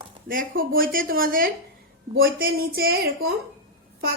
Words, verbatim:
দেখো বইতে তোমাদের বইতে নিচে এরকম